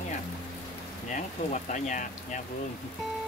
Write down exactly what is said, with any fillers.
nha. Nhãn thu hoạch tại nhà, nhà vườn.